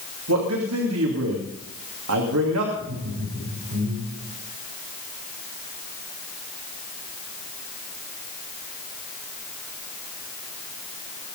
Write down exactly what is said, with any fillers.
What good thing do you bring? I bring nothing.